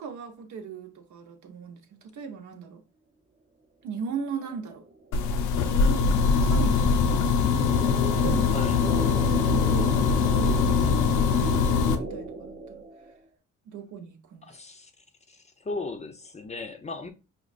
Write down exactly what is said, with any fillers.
かはホテルとかだと思うんですけど、例えばなんだろう、日本のなんだろう、どこに行くんですか？そうですね、まあ